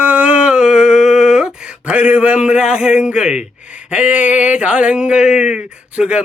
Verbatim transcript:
பருவம் ராகங்கள் தாளங்கள் சுகம்